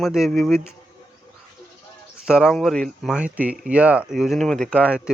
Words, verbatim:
मध्ये विविध स्तरांवरील माहिती या योजनेमध्ये काय आहे ते